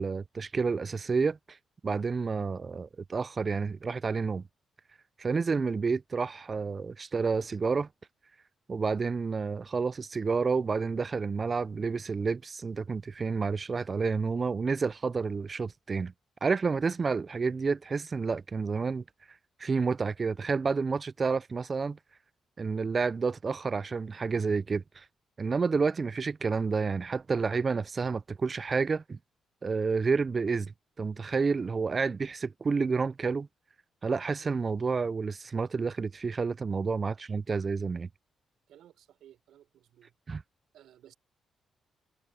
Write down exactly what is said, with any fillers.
التشكيلة الأساسية، بعدين ما اتأخر يعني راحت عليه نوم، فنزل من البيت راح آه، اشترى سيجارة، وبعدين آه، خلص السيجارة وبعدين دخل الملعب لبس اللبس، انت كنت فين معلش راحت عليا نومة، ونزل حضر الشوط التاني. عارف لما تسمع الحاجات دي تحس ان لا كان زمان في متعة كده. تخيل بعد الماتش تعرف مثلا ان اللاعب ده تتأخر عشان حاجة زي كده. انما دلوقتي مفيش الكلام ده، يعني حتى اللعيبة نفسها ما بتاكلش حاجة آه، غير بإذن. انت متخيل هو قاعد بيحسب كل جرام كالو؟ لا، حاسس الموضوع والاستثمارات اللي دخلت فيه خلت الموضوع ما عادش ممتع زي زمان. كلامك صحيح، كلامك مظبوط. آه بس